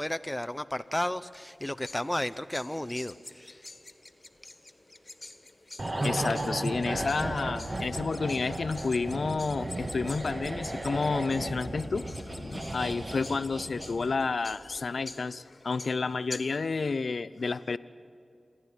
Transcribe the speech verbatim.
afuera quedaron apartados y los que estamos adentro quedamos unidos. Exacto, sí, en esa, en esa oportunidad es que nos pudimos, que estuvimos en pandemia, así como mencionaste tú, ahí fue cuando se tuvo la sana distancia, aunque la mayoría de, de las personas